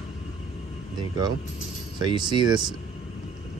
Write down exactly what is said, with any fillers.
There you go. So you see this